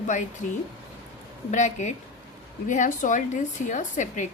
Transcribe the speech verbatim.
by three bracket. We have solved this here separately.